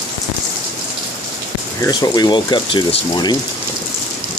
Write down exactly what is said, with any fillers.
Here's what we woke up to this morning.